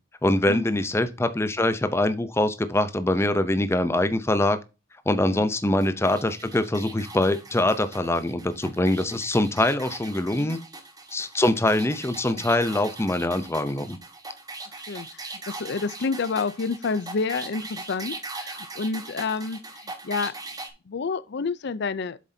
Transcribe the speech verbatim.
Und wenn, bin ich Self-Publisher. Ich habe ein Buch rausgebracht, aber mehr oder weniger im Eigenverlag. Und ansonsten meine Theaterstücke versuche ich bei Theaterverlagen unterzubringen. Das ist zum Teil auch schon gelungen, z zum Teil nicht und zum Teil laufen meine Anfragen noch. Okay. Das äh, das klingt aber auf jeden Fall sehr interessant. Und, ähm, ja, wo wo nimmst du denn deine